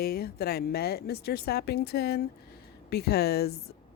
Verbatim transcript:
that I met Mister Sappington, because